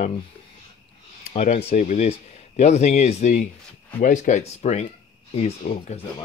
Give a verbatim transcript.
Um, I don't see it with this. The other thing is the wastegate spring is, oh, it goes that way.